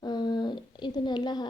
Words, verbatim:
ಇದನ್ನೆಲ್ಲ